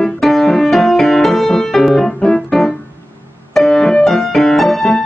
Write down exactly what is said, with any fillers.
(no speech)